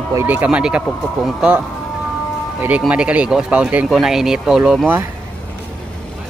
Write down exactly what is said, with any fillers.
Pwede ka man di ka pugpupungko. Pwede ka man di ka ligo sa fountain ko na init polo mo ha.